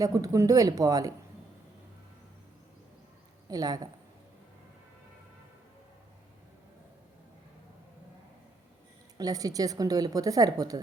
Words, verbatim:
ఇలా కుట్టుకుంటూ వెళ్ళిపోవాలి. ఇలాగా ఇలా స్టిచ్ చేసుకుంటూ వెళ్ళిపోతే సరిపోతుంది.